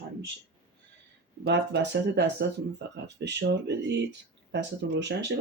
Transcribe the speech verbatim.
میشه. بعد وسط دستاتون فقط فشار بدید، دستاتون روشن شه.